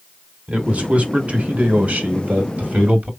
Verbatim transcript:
It was whispered to Hideyoshi that the fatal